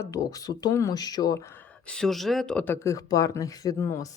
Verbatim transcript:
парадокс у тому, що сюжет отаких парних відносин